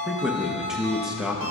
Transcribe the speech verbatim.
Frequently, the two would stop